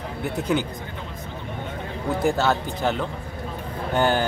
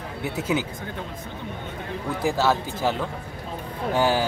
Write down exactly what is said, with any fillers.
በቴክኒክ ውጤት አጥቻለሁ